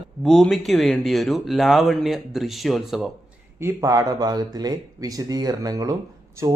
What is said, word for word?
ഭൂമിക്ക് വേണ്ടിയൊരു ലാവണ്യ ദൃശ്യോത്സവം. ഈ പാഠഭാഗത്തിലെ വിശദീകരണങ്ങളും